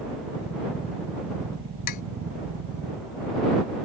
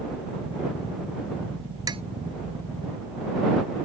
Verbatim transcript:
(no speech)